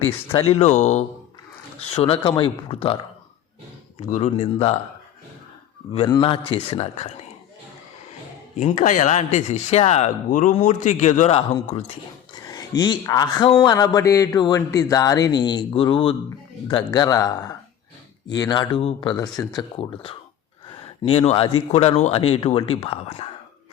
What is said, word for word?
స్థలిలో సునకమై పుడతారు. గురు నింద విన్నా చేసినా కానీ. ఇంకా ఎలా అంటే శిష్య గురుమూర్తికి ఎదురు అహంకృతి. ఈ అహం అనబడేటువంటి దానిని గురువు దగ్గర ఏనాడు ప్రదర్శించకూడదు. నేను అది కూడాను అనేటువంటి భావన.